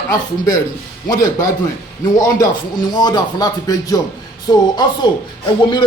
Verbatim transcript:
àfúnbẹ̀rí wọ́n dẹ̀ gbádùn ẹ̀ ni wọ́n ọ̀dà fún ni wọ́n ọ̀dà fún láti Belgium so also ẹ wo mi